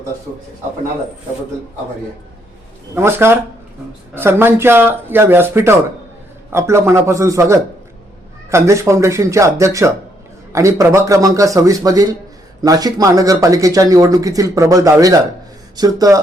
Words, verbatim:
असतो आपण आलात त्याबद्दल आभारी आहे. नमस्कार. सन्मानच्या या व्यासपीठावर आपलं मनापासून स्वागत. खानदेश फाउंडेशनचे अध्यक्ष आणि प्रभाग क्रमांक सव्वीस मधील नाशिक महानगरपालिकेच्या निवडणुकीतील प्रबळ दावेदार श्रीयुत